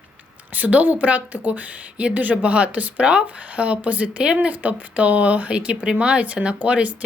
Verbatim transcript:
судову практику. Є дуже багато справ позитивних, тобто які приймаються на користь